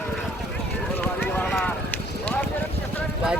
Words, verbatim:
भाजी